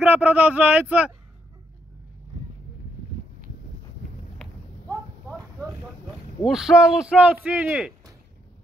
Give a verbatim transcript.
Игра продолжается. Ушел, ушел синий.